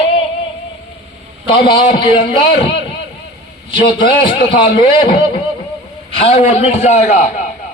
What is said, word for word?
तब आपके अंदर जो द्वेष तथा लोभ है वो मिट जाएगा।